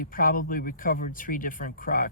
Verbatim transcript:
He probably recovered three different crocs.